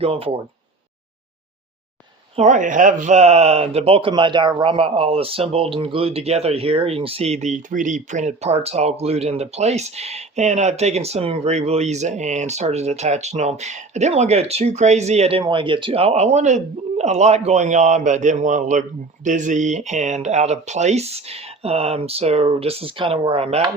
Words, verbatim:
going forward. All right, I have uh, the bulk of my diorama all assembled and glued together here. You can see the three D printed parts all glued into place. And I've taken some Greeblies and started attaching them. I didn't want to go too crazy. I didn't want to get too, I, I wanted a lot going on, but I didn't want to look busy and out of place. Um, so this is kind of where I'm at.